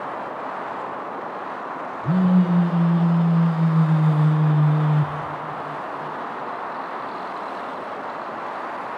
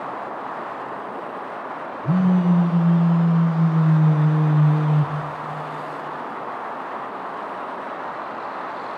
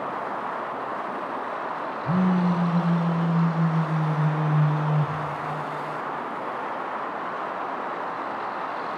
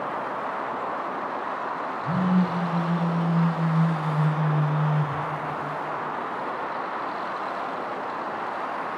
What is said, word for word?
(no speech)